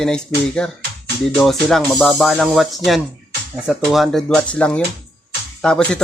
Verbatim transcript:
na speaker. Hindi twelve lang, mababa lang watts niyan. Nasa two hundred watts lang yun. Tapos ito